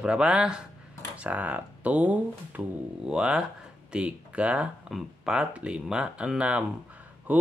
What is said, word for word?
Berapa? Satu, dua, tiga, empat, lima, enam.